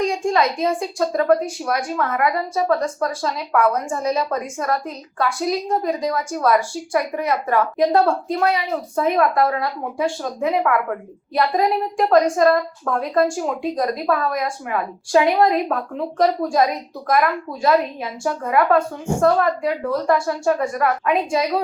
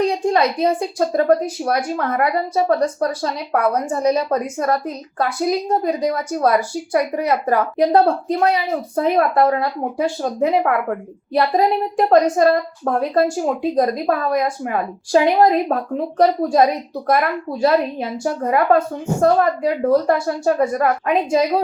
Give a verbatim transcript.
येथील ऐतिहासिक छत्रपती शिवाजी महाराजांच्या पदस्पर्शाने पावन झालेल्या परिसरातील काशीलिंग बिरदेवाची वार्षिक चैत्र यात्रा यंदा भक्तिमय आणि उत्साही वातावरणात मोठ्या श्रद्धेने पार पडली। यात्रेनिमित्त परिसरात भाविकांची मोठी गर्दी पाहावयास मिळाली। शनिवारी भाकणूककर पुजारी तुकाराम पुजारी यांच्या घरापासून सवाद्य ढोल ताशांच्या गजरात आणि जयघोष